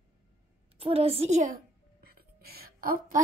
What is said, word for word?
Pura sia. Apa?